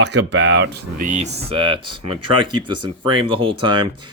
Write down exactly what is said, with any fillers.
Talk about the set. I'm going to try to keep this in frame the whole time.